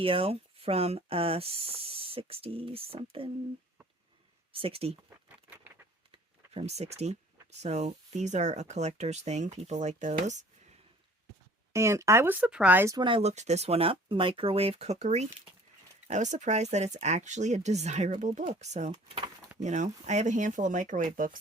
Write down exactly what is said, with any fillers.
video from uh, sixty something, sixty, from sixty. So these are a collector's thing. People like those. And I was surprised when I looked this one up, Microwave Cookery. I was surprised that it's actually a desirable book. So, you know, I have a handful of microwave books